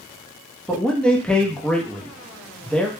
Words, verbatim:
But when they pay greatly, their